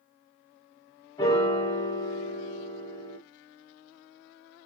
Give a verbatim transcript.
(no speech)